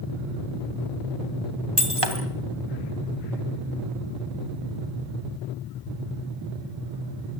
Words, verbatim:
(no speech)